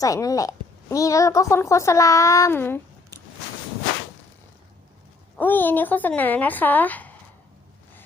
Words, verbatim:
ใส่นั่นแหละนี่แล้วเราก็คนโคสลามอุ้ยอันนี้โฆษณานะคะ